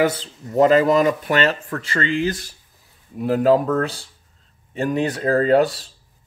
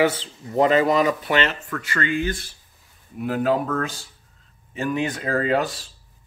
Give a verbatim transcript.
What I want to plant for trees and the numbers in these areas.